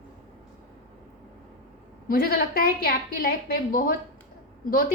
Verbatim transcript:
मुझे तो लगता है कि आपकी लाइफ में बहुत दो तीन